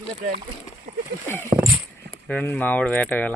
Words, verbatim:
friend మామిడి వేటగాల